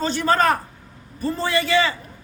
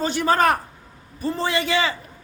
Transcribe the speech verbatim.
오지 마라. 부모에게